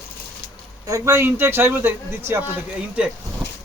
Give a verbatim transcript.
একবার ইনটেক শাড়িগুলো দিচ্ছি আপনাদেরকে, ইনটেক